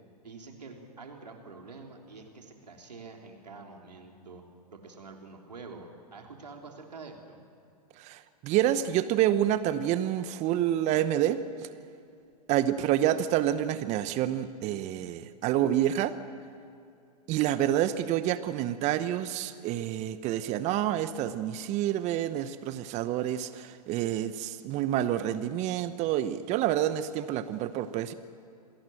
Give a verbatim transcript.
Y dicen que hay un gran problema y es que se crashea en cada momento lo que son algunos juegos. ¿Has escuchado algo acerca de esto? Vieras que yo tuve una también full A M D, ay, pero ya te estoy hablando de una generación eh, algo vieja. Y la verdad es que yo oía comentarios eh, que decían, no, estas ni sirven, esos procesadores eh, es muy malo rendimiento. Y yo la verdad en ese tiempo la compré por precio.